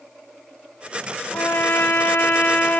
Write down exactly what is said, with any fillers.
(no speech)